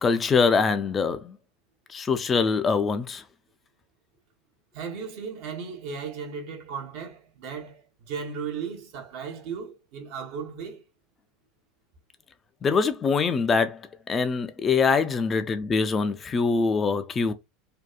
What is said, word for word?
culture and uh, social uh, ones. Have you seen any A I generated content that genuinely surprised you in a good way? There was a poem that an A I generated based on few uh, key